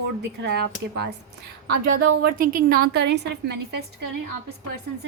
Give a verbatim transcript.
Code दिख रहा है आपके पास। आप ज़्यादा ओवर थिंकिंग ना करें, सिर्फ मैनिफेस्ट करें। आप इस पर्सन से